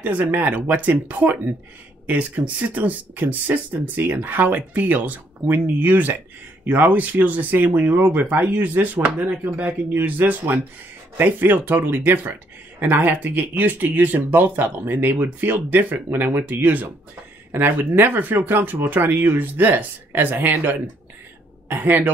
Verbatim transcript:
doesn't matter. What's important is consistency, consistency and how it feels when you use it. You always feels the same when you're over. If I use this one, then I come back and use this one, they feel totally different. And I have to get used to using both of them. And they would feel different when I went to use them. And I would never feel comfortable trying to use this as a hand on a hand